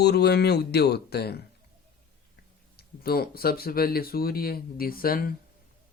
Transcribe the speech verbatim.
पूर्व में उदय होता है। तो सबसे पहले सूर्य, द सन,